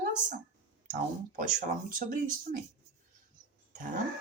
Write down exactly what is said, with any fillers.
relação. Então, pode falar muito sobre isso também, tá?